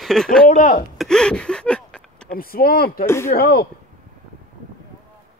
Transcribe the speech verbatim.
Hold up! I'm swamped. I need your help.